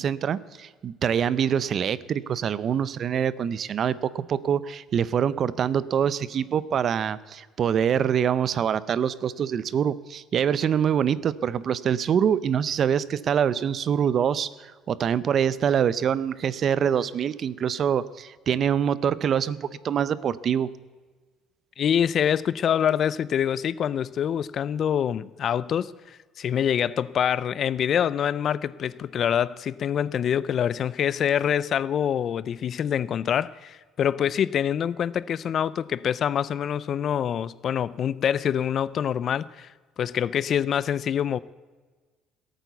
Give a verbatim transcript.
entra, traían vidrios eléctricos, algunos traían aire acondicionado y poco a poco le fueron cortando todo ese equipo para poder, digamos, abaratar los costos del Tsuru. Y hay versiones muy bonitas, por ejemplo está el Tsuru y no sé si sabías que está la versión Tsuru dos o también por ahí está la versión G C R dos mil que incluso tiene un motor que lo hace un poquito más deportivo. Y se había escuchado hablar de eso y te digo, sí, cuando estuve buscando autos, sí me llegué a topar en videos, no en Marketplace, porque la verdad sí tengo entendido que la versión G S R es algo difícil de encontrar, pero pues sí, teniendo en cuenta que es un auto que pesa más o menos unos, bueno, un tercio de un auto normal, pues creo que sí es más sencillo mover